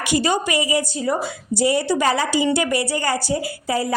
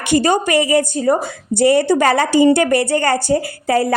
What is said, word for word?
খিদেও পেয়ে গেছিলো, যেহেতু বেলা তিনটে বেজে গেছে তাই